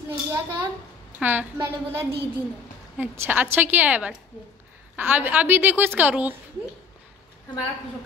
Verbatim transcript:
ले लिया था। हाँ मैंने बोला दीदी ने। अच्छा अच्छा किया है बल। अब अभी देखो इसका रूप हमारा।